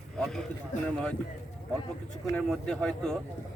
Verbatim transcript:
অল্প কিছুক্ষণের হয়তো অল্প কিছুক্ষণের মধ্যে হয়তো